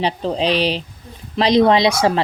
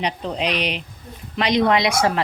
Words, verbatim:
na to ay maliwalas sa mata.